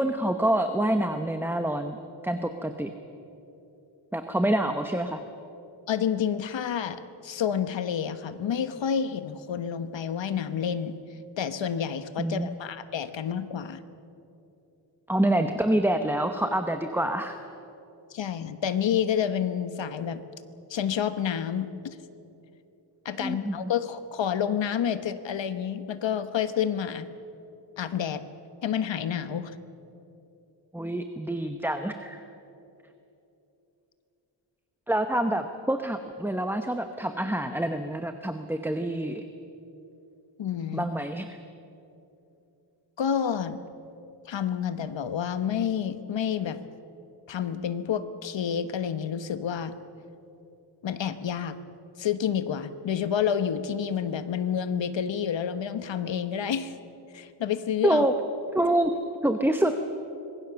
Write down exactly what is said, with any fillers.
คนเขาก็ว่ายน้ำในหน้าร้อนกันปกติ แบบเขาไม่หนาวใช่ไหมคะเอาจริงๆถ้าโซนทะเลอะค่ะไม่ค่อยเห็นคนลงไปว่ายน้ำเล่น แต่ส่วนใหญ่เขาอืจะแบบมมาอาบแดดกันมากกว่าเอาไหนๆก็มีแดดแล้วเขาอาบแดดดีกว่าใช่ค่ะแต่นี่ก็จะเป็นสายแบบฉันชอบน้ำอาการหนาวก็ขอขอลงน้ำหน่อยเถอะอะไรอย่างนี้แล้วก็ค่อยขึ้นมาอาบแดดให้มันหายหนาวอุ้ยดีจัง แล้วทำแบบพวกทำเวลาว่างชอบแบบทำอาหารอะไรแบบนี้ไหมแบบทำเบเกอรี่อืบ้างไหมมก็ทำกันแต่แบบว่าไม่ไม่แบบทำเป็นพวกเค้กอะไรอย่างนี้รู้สึกว่ามันแอบยากซื้อกินดีกว่า โดยเฉพาะเราอยู่ที่นี่มันแบบมันเมืองเบเกอรี่อยู่แล้วเราไม่ต้องทำเองก็ได้เราไปซื้อเอาถูกถูกถูกที่สุด